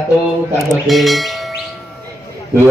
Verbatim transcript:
Satu, satu,